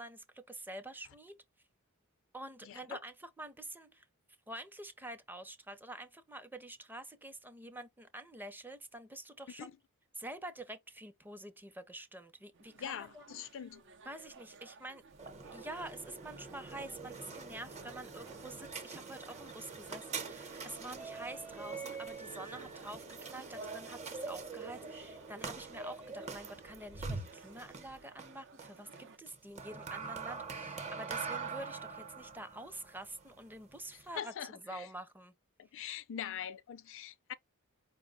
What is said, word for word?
seines Glückes selber Schmied. Und ja. wenn du einfach mal ein bisschen Freundlichkeit ausstrahlst oder einfach mal über die Straße gehst und jemanden anlächelst, dann bist du doch schon selber direkt viel positiver gestimmt. Wie, wie kann ja, man, das stimmt. Weiß ich nicht. Ich meine, ja, es ist manchmal heiß, man ist genervt, wenn man irgendwo sitzt. Ich habe heute auch im Bus gesessen. Es war nicht heiß draußen, aber die Sonne hat draufgeknallt, da drin hat es aufgeheizt. Dann habe ich mir auch gedacht, mein Gott, kann der nicht mal die Klimaanlage anmachen? Für was gibt es die in jedem anderen Land? Aber deswegen würde ich doch jetzt nicht da ausrasten und den Busfahrer zur Sau machen. Nein, und